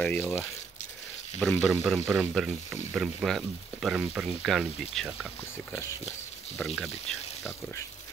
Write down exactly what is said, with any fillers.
Evo, brm brm brm brm brm brm brm brm Ganbića, kako se kaže nas, Brngabića, tako nešto.